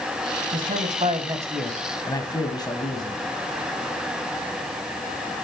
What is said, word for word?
This pen expires next year, and I fear we shall lose it.